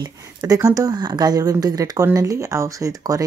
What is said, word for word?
तो देखो गाजर को एमती ग्रेट कर नेली आ से करे